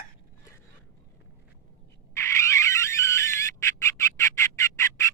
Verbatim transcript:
(no speech)